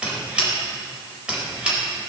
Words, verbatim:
(no speech)